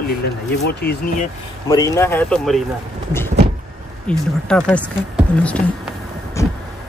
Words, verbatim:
Linen है, ये वो चीज़ नहीं है। मरीना है तो मरीना है। ये दुपट्टा था इसका।